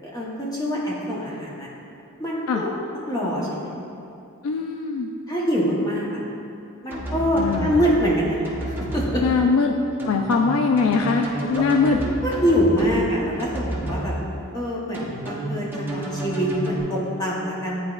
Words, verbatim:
เออขึ้นชื่อว่าแอปส่งอาหารน่ะมันก็ค่ะต้องรอใช่ไหมอืมถ้าหิวมากๆอะมันก็หน้ามืดเหมือนกันนะ หน้ามืดหมายความว่ายังไงอะคะหน้ามืดก็หิวมากอะแล้วถ้าสมมุติว่าแบบเออเหมือนบังเอิญจังหวะชีวิตเหมือนตกต่ำแล้วกัน